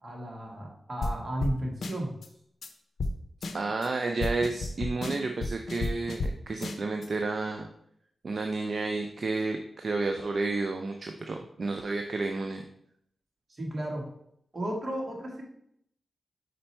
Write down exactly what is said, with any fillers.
a la, a, a la infección. Ah, ella es inmune. Yo pensé que, que simplemente era una niña ahí que, que había sobrevivido mucho, pero no sabía que era inmune. Sí, claro. Otro, otra